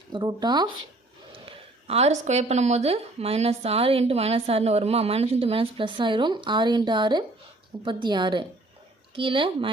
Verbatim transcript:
Root of ஆறு square பண்ணும்போது minus ஆறு இன்ட்டு மைனஸ் ஆறுன்னு வருமா, மைனஸ் இன்ட்டு மைனஸ் ப்ளஸ் ஆயிரும். ஆறு இன்ட்டு ஆறு முப்பத்தி ஆறு, கீழே